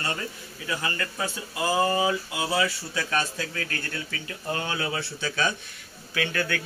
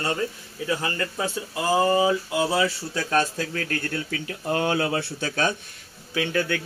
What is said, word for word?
হবে। এটা hundred percent all over সুতা কাজ থাকবে, ডিজিটাল প্রিন্টে অল ওভার সুতা কাজ। প্রিন্টে দেখবে